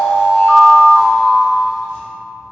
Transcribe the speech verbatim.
(no speech)